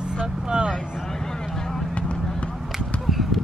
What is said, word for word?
So close.